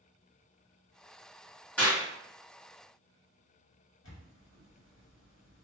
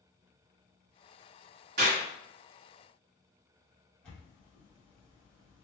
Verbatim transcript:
(no speech)